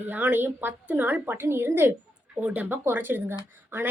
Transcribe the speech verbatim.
யானையும் பத்து நாள் பட்டினி இருந்து உடம்ப குறைச்சிருதுங்க. ஆனா